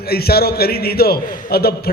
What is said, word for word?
ઈશારો કરી દીધો તો